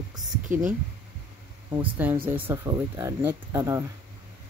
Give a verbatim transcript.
skinny. Most times I suffer with our neck and our